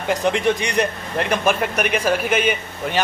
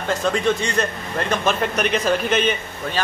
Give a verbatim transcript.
पे सभी जो चीज़ है वो एकदम परफेक्ट तरीके से रखी गई है और यहाँ